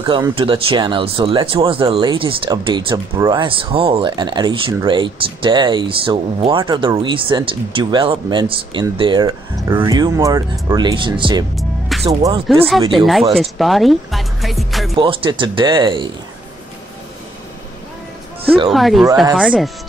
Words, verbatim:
Welcome to the channel. So let's watch the latest updates of Bryce Hall and addition rate today. So what are the recent developments in their rumored relationship? So watch Who this has video the nicest first body? Posted today. Who so parties Bryce the hardest?